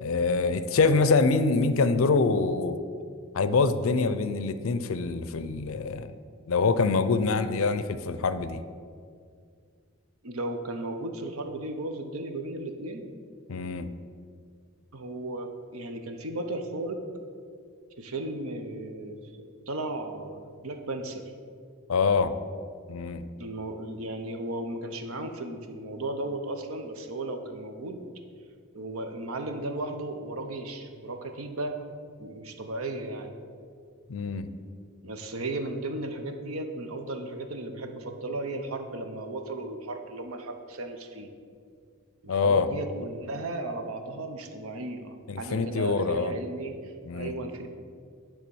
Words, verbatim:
آه، انت شايف مثلا مين مين كان دوره هيبوظ الدنيا ما بين الاتنين في ال... في ال... لو هو كان موجود معا يعني في في الحرب دي. لو كان موجود في الحرب دي يبوظ الدنيا ما بين الاتنين. امم. هو يعني كان في بطل خارق في فيلم آه، طلع بلاك بانثر. اه. امم. المو... يعني هو ما كانش معاهم في ال- في الموضوع دوت اصلا، بس هو لو كان موجود، هو المعلم ده لوحده وراه جيش وراه كتيبة مش طبيعية يعني. امم. بس هي من ضمن الحاجات ديت، من افضل الحاجات اللي بحب افضلها هي الحرب لما وصلوا للحرب اللي هم حرب ثانوس فيه. الحروب ديت اه. كلها على بعضها مش طبيعية، حاجة انفينيتي كده وور، خيال اه. علمي. ايوه امم.